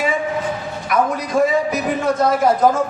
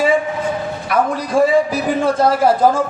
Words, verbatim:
আওয়ামী লীগ হয়ে বিভিন্ন জায়গায় জন